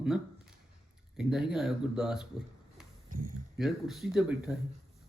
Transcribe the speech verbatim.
ਨਾ ਕਹਿੰਦਾ ਸੀ ਕਿ ਆਇਓ ਗੁਰਦਾਸਪੁਰ ਜਿਹੜਾ ਕੁਰਸੀ ਤੇ ਬੈਠਾ ਸੀ